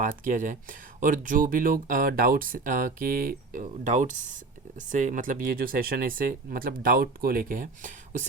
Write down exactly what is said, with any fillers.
बात किया जाए। और जो भी लोग डाउट्स के डाउट्स से मतलब ये जो सेशन है इससे मतलब डाउट को लेके है उससे